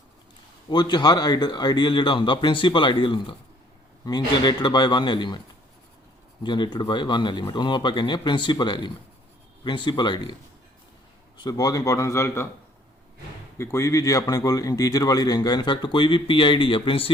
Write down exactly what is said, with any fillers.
ਉਹ 'ਚ ਹਰ ਆਈਡੀਅਲ ਜਿਹੜਾ ਹੁੰਦਾ ਪ੍ਰਿੰਸੀਪਲ ਆਈਡੀਅਲ ਹੁੰਦਾ, ਮੀਨ generated bye one element, generated bye one element, ਉਹਨੂੰ ਆਪਾਂ ਕਹਿੰਦੇ ਹਾਂ ਪ੍ਰਿੰਸੀਪਲ ਐਲੀਮੈਂਟ, ਪ੍ਰਿੰਸੀਪਲ ਆਈਡੀਅਲ। ਸੋ ਬਹੁਤ ਇੰਪੋਰਟੈਂਟ ਰਿਜ਼ਲਟ ਆ ਕਿ ਕੋਈ ਵੀ ਜੇ ਆਪਣੇ ਕੋਲ ਇੰਟੀਜਰ ਵਾਲੀ ਰਿੰਗ ਆ, ਇਨਫੈਕਟ ਕੋਈ ਵੀ ਪੀ ਆਈ ਡੀ ਆ, ਪ੍ਰਿੰਸੀਪਲ